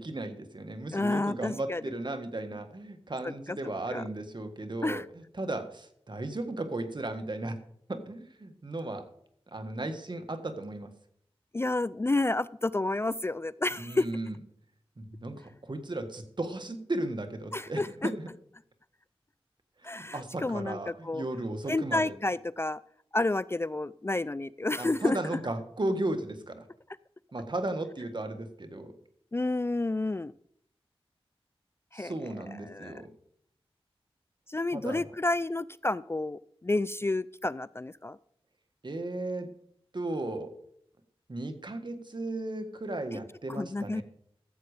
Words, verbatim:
きないですよね。むしろよああ、く頑張確かに。ってるなみたいな感じそっかではあるんそっか。でしょうけど、ただ、大丈夫かこいつらみたいなのは、あの、内心あったと思います。いや、ね、あったと思いますよ、絶対。うーん。なんかこいつらずっと走ってるんだけどって。し朝かもなんかからこう、夜遅く県大まで。会とかあるわけでもないのにっていう。あの、ただの学校行事ですから。ま、ただのって言うとあれですけど。うんうんうん。へそうなんですえ。よ。ちなみにどれただくらいの期間、こう、練習期間があったんですか？えっと、にかげつくらいえ、結やってま構長いしたね。